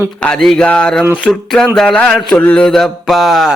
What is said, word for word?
அதிகாரம் சுற்றந்தலால் சொல்லுதப்பா.